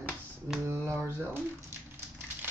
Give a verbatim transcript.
Larzelle.